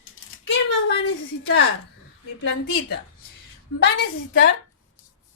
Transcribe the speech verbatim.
¿Qué más va a necesitar mi plantita? Va a necesitar